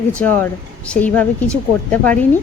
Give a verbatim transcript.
জ্বর, সেইভাবে কিছু করতে পারিনি।